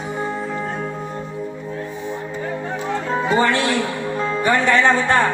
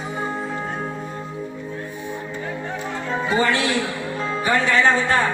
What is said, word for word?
आणि गण गायला होता.